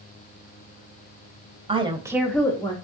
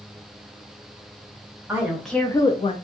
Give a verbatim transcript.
I don't care who it was.